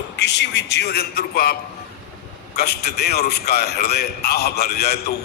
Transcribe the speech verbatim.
किसी भी जीव जंतु को आप कष्ट दें और उसका हृदय आह भर जाए तो